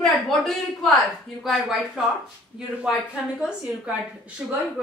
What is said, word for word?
Bread, what do you require? You require white flour, you require chemicals, you require sugar, you require